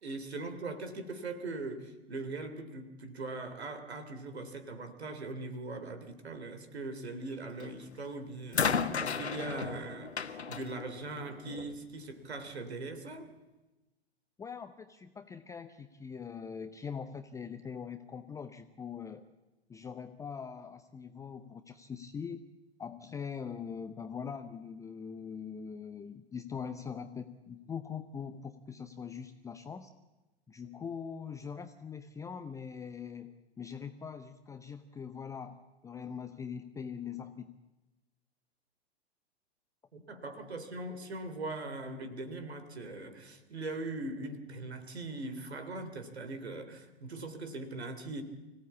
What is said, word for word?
Et selon toi, qu'est-ce qui peut faire que le Real peut, peut- peut- tu vois, a, a toujours cet avantage au niveau arbitral? Est-ce que c'est lié à leur histoire ou bien est-ce qu'il y a de l'argent qui, qui se cache derrière ça? Ouais, en fait, je suis pas quelqu'un qui, qui, euh, qui aime en fait les, les théories de complot. Du coup, euh, j'aurais pas à, à ce niveau pour dire ceci. Après, euh, ben voilà, le- le- le- l'histoire elle se répète beaucoup pour, pour que ce soit juste la chance. Du coup, je reste méfiant, mais mais j'irai pas jusqu'à dire que voilà, le Real Madrid il paye les arbitres. Par contre, si on, si on voit le dernier match, euh, il y a eu une penalty flagrante, c'est-à-dire que tout sens que c'est une penalty.